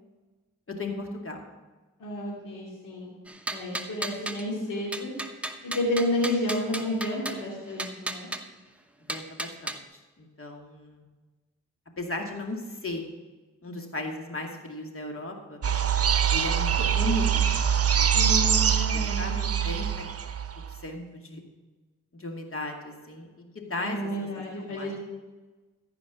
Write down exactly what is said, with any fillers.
Eu estou em Portugal. Ah, ok, sim. É, escurece bem cedo e dependendo da região também venta bastante, né? Venta bastante. Então, apesar de não ser um dos países mais frios da Europa, ele é muito úmido. Hum, noventa por cento de de umidade, assim, e que dá a a sensação umidade de faz